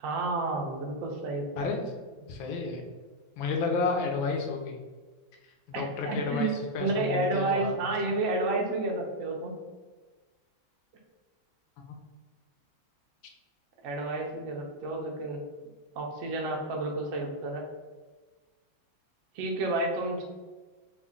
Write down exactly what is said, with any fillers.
हाँ बिल्कुल सही अरे बात। सही है। मुझे लगा एडवाइस होगी। डॉक्टर की एडवाइस पैसों नहीं बहुत तेज एडवाइस, हाँ बढ़ाती ये है। भी एडवाइस भी कह सकते हो तुम। हाँ। एडवाइस भी कह सकते हो लेकिन ऑक्सीजन आपका बिल्कुल सही उत्तर है। ठीक है भाई तुम